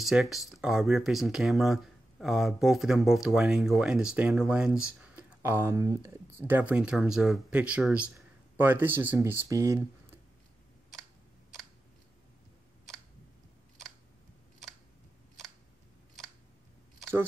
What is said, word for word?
six uh, rear-facing camera. Uh, both of them, both the wide-angle and the standard lens. Um, definitely in terms of pictures, but this is going to be speed. So